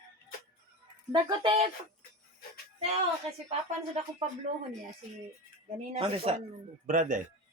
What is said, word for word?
Dagote. Teo, kasi papan sa akong pabluhon niya. Si ganina ano si Kuan. Brother.